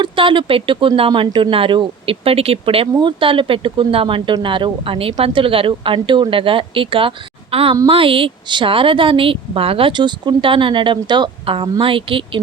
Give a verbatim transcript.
ముహూర్తాలు పెట్టుకుందామంటున్నారు, ఇప్పటికిప్పుడే ముహూర్తాలు పెట్టుకుందామంటున్నారు అని పంతులు గారు అంటూ ఉండగా ఇక ఆ అమ్మాయి శారదాని బాగా చూసుకుంటాననడంతో ఆ అమ్మాయికి